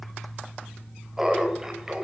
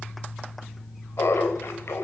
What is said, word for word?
(no speech)